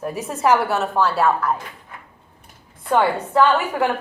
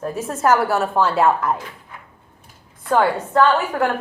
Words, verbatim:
So this is how we're going to find out A. So to start with, we're going to